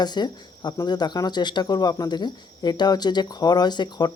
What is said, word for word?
আসে আপনাদের দেখানোর চেষ্টা করব আপনাদেরকে। এটা হচ্ছে যে খড় হয়, সেই খড়